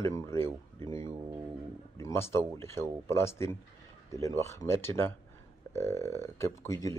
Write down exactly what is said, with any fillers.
lim réew di nuyu di mastaw li xew Palestine di leen wax metti na képp kuy julli